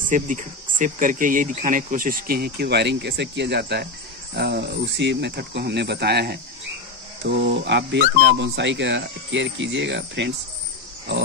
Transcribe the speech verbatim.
Save दिखा save करके ये दिखाने की कोशिश की है कि वायरिंग कैसे किया जाता है, आ, उसी मेथड को हमने बताया है। तो आप भी अपना बोनसाई का केयर कीजिएगा फ्रेंड्स।